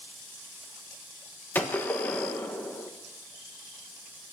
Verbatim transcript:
(no speech)